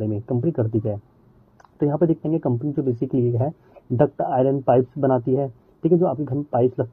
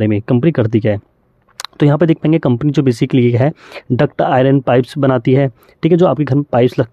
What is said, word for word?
में कंपनी करती क्या है। तो यहाँ पे देख पाएंगे कंपनी जो बेसिकली है डक्ट आयरन पाइप्स बनाती है, ठीक है, जो आपके घर में पाइप्स लग